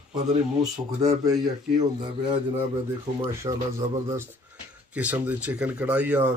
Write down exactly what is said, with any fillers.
पता नहीं मुँह सुखदा पे या की होंदा पे। जनाब देखो माशाल्लाह ज़बरदस्त किस्म दी चिकन कढ़ाई आ